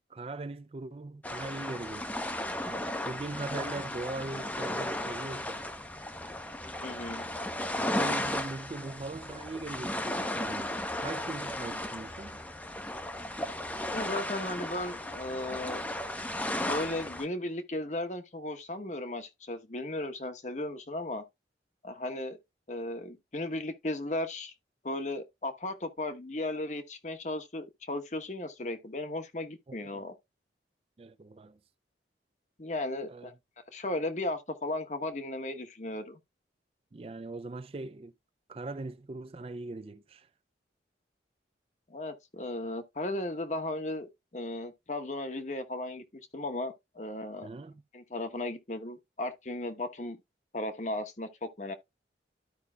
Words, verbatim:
Karadeniz turu buna iyi geliyor. Bildiğim kadarıyla doğayı seviyorsun. Hı hı. Karadeniz mutlu falan sana iyi geliyor. Kaç gün gitmeyi düşünüyorsun? Ya zaten hani ben eee, böyle günübirlik gezilerden çok hoşlanmıyorum açıkçası. Bilmiyorum sen seviyor musun ama hani eee günübirlik geziler böyle apar topar bir yerlere yetişmeye çalışıyor, çalışıyorsun ya sürekli. Benim hoşuma gitmiyor Evet, o. evet doğru haklısın. Yani Ee, e, şöyle bir hafta falan kafa dinlemeyi düşünüyorum. yani o zaman şey Karadeniz turu sana iyi gelecektir. Evet, e, Karadeniz'de daha önce e, Trabzon'a, Rize'ye falan gitmiştim ama e, Hı? Artvin tarafına gitmedim. Artvin ve Batum tarafına aslında çok merak.